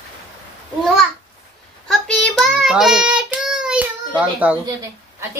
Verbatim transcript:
happy birthday to you తాగు తాగు